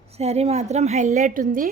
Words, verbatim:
శారీ మాత్రం హైలైట్ ఉంది.